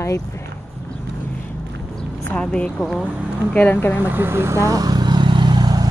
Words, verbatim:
Sabi ko, kung kailan kami magkikita.